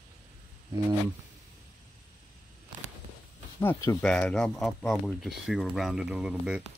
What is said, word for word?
Um, not too bad. I'll, I'll probably just feel around it a little bit.